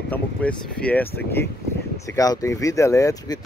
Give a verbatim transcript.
Estamos com esse Fiesta aqui. Esse carro tem vidro elétrico e